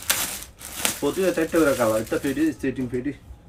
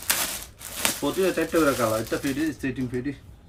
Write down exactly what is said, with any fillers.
প্রতিটা চারটে করে কালার, একটা ফেডি স্ট্রেটিং ফেডি।